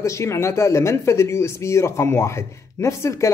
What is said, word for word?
هذا الشيء معناتها لمنفذ اليو اس بي رقم واحد. نفس الكلام